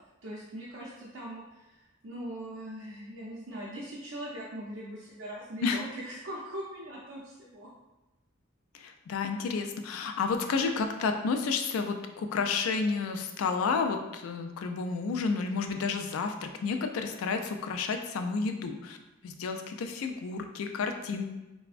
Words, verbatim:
То есть, мне кажется, там, ну, я не знаю, десять человек могли бы себе разные елки. Сколько у меня там всего. Да, интересно. А вот скажи, как ты относишься вот к украшению стола, вот э, к любому ужину или, может быть, даже завтрак? Некоторые стараются украшать саму еду, сделать какие-то фигурки, картинки.